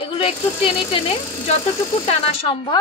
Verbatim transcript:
এগুলো একটু টেনে টেনে যতটুকু টানা সম্ভব